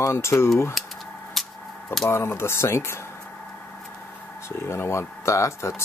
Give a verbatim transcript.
onto the bottom of the sink. So you're going to want that. That's